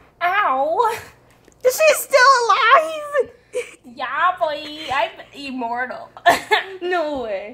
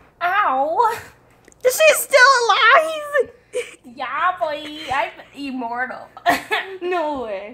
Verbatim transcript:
Ow! She's still alive! Yeah, boy. I'm immortal. No way.